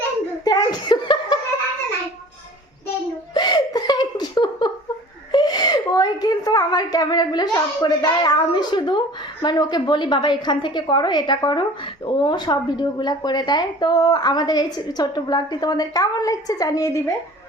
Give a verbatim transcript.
Thank you thank you ওই কিন্তু আমার ক্যামেরাগুলো সব করে দেয়, আমি শুধু মানে ওকে বলি বাবা এখান থেকে করো এটা করো, ও সব ভিডিওগুলো করে দেয়। তো আমাদের এই ছোট্ট ব্লগটি তোমাদের কেমন লাগছে জানিয়ে দিবে।